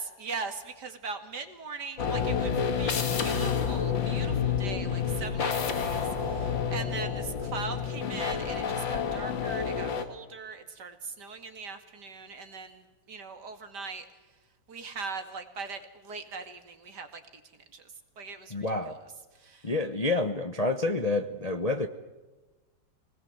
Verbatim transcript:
Yes, because about mid-morning, like it would be a beautiful, beautiful day, like seventy degrees. And then this cloud came in and it just got darker, it got colder, it started snowing in the afternoon, and then, you know, overnight we had, like, by that late that evening, we had like eighteen inches. Like, it was Wow. ridiculous. Yeah, yeah, I'm, I'm trying to tell you that that weather